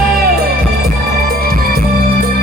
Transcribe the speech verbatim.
(no speech)